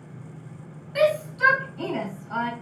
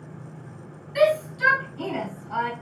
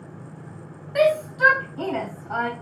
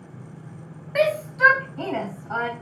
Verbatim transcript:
Mister Penis, I